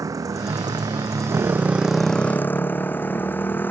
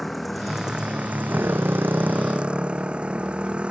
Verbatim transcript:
(no speech)